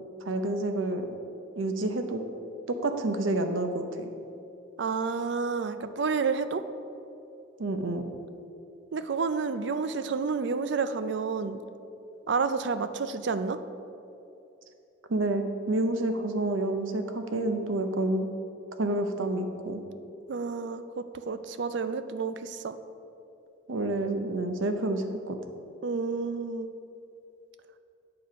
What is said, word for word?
밝은 색을 유지해도 똑같은 그 색이 안 나올 것 같아. 아, 그러니까 뿌리를 해도? 응, 응. 근데 그거는 미용실, 전문 미용실에 가면 알아서 잘 맞춰주지 않나? 근데 미용실 가서 염색하기엔 또 약간 가격에 부담이 있고. 아, 그것도 그렇지. 맞아, 염색도 너무 비싸. 원래는 셀프 염색했거든. 음,